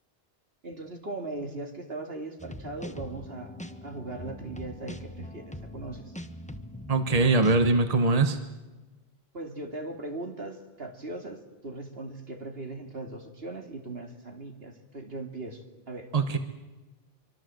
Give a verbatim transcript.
Entonces, como me decías que estabas ahí desparchado, vamos a, a jugar la trivia esa de qué prefieres, ¿la conoces? Ok, a ver, dime cómo es. Pues yo te hago preguntas capciosas, tú respondes qué prefieres entre las dos opciones y tú me haces a mí y así pues, yo empiezo. A ver, Ok,